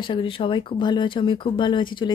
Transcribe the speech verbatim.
আশা করি সবাই খুব ভালো আছো, আমি খুব ভালো আছি। চলে